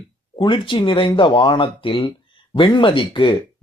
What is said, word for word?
குளிர்ச்சி நிறைந்த வானத்தில் வெண்மதிக்கு